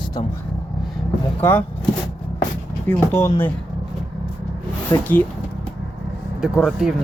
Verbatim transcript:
Там мука півтонни, такі декоративні